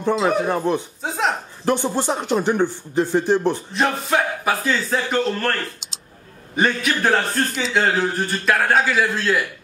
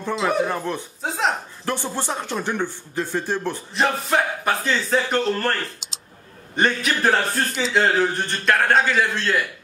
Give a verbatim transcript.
Pas maintenant, boss. C'est ça. Donc c'est pour ça que tu es en train de, de fêter, boss. Je fête parce qu'il sait qu'au moins l'équipe de la Suisse, euh, du, du Canada que j'ai vu hier,